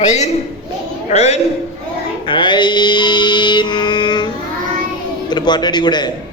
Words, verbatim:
Ain, ain, ain. Terus pada di kuda.